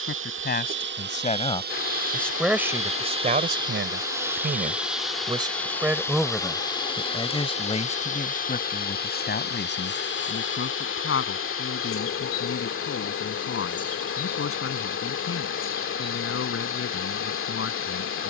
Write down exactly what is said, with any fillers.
quicker cast and set up, a square sheet of the stoutest canvas painted was spread over them, the edges laced to the grifter with the stout lacings, and the crowfoot toggled through the intermediate holes in the horn, and the corresponding holes in the canvas. The narrow red ribbon which marked them